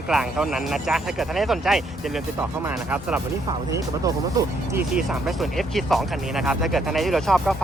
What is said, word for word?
กลางเท่านั้นนะจ๊ะถ้าเกิดท่านใดสนใจอย่าลืมติดต่อเข้ามานะครับสำหรับวันนี้ฝากไว้ที่นี้กับรถตัว Komatsu จี ซี สามแปดศูนย์ เอฟ สอง คันนี้นะครับถ้าเกิดท่านใดที่เราชอบก็